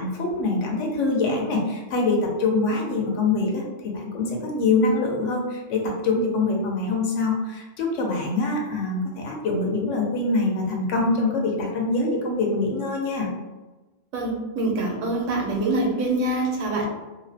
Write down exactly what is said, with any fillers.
hạnh phúc nè, cảm thấy thư giãn nè. Thay vì tập trung quá nhiều vào công việc á, thì bạn cũng sẽ có nhiều năng lượng hơn để tập trung cho công việc vào ngày hôm sau. Chúc cho bạn á, à, có thể áp dụng được những lời khuyên này và thành công trong cái việc đặt ranh giới giữa công việc và nghỉ ngơi nha. Vâng, mình cảm ơn bạn về những lời khuyên nha. Chào bạn.